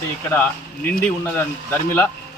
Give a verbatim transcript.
ఇక్కడ నిండి ఉన్నదని ధర్మిల